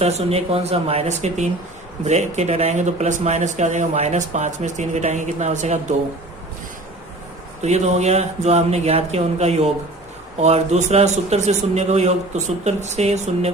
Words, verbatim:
शून्य कौन सा, माइनस के तीन, ब्रैकेट हटाएंगे तो प्लस माइनस क्या आ जाएगा, माइनस पांच में से तीन घटाएंगे कितना बचेगा, दो। तो ये तो हो गया जो हमने ज्ञात किया उनका योग। और दूसरा सूत्र से शून्य का योग, तो सूत्र से शून्य